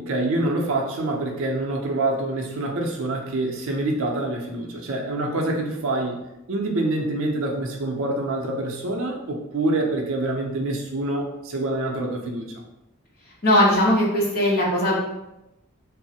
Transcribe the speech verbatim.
Okay, io non lo faccio, ma perché non ho trovato nessuna persona che sia meritata la mia fiducia. Cioè, è una cosa che tu fai indipendentemente da come si comporta un'altra persona, oppure perché veramente nessuno si è guadagnato la tua fiducia? No, diciamo che questa è la cosa